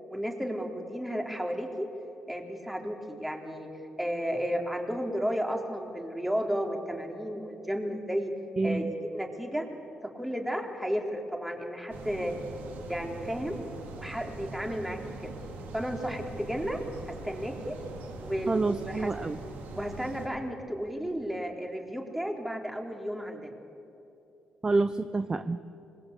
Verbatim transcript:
والناس اللي موجودين ه حواليكِ آآ بيساعدوكِ، يعني آآ آآ عندهم دراية أصلًا بالرياضة والتمارين والgym إزاي آآ إمم. يجيب نتيجة، فكل ده هيفرق طبعًا إن حد يعني فاهم وح بيتعامل معاكِ كده، فأنا أنصحِك تيجي لنا، هاستناكِ وال خلاص حلو وهاس أوي. وهاستنى بقى إنِّك تقولي لي ال الreview بتاعِك بعد أول يوم عندنا. خلاص اتفقنا.